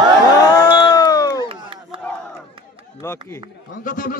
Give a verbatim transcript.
Lucky.